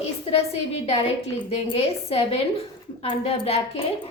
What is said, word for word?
इस तरह से भी डायरेक्ट लिख देंगे सेवन अंडर ब्रैकेट